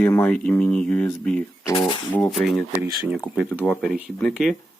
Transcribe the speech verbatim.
ейч ді ем ай і міні-ю ес бі, то було прийнято рішення купити два перехідники